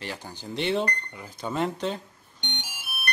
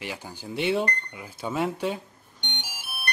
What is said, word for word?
que ya está encendido correctamente.